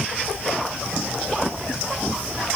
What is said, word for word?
(no speech)